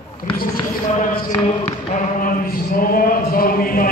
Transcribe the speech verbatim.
Присутствие славянского Армана Веснова за